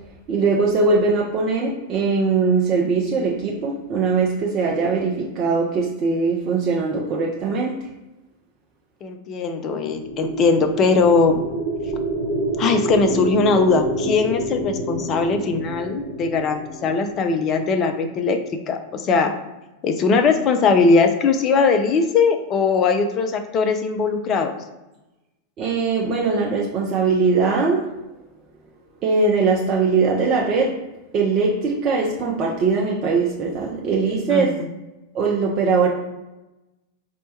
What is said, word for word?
y luego se vuelven a poner en servicio el equipo una vez que se haya verificado que esté funcionando correctamente. Entiendo, entiendo, pero ay, es que me surge una duda. ¿Quién es el responsable final de garantizar la estabilidad de la red eléctrica? O sea, ¿es una responsabilidad exclusiva del I C E o hay otros actores involucrados? Eh, bueno, la responsabilidad eh, de la estabilidad de la red eléctrica es compartida en el país, ¿verdad? El I C E uh-huh. es o el operador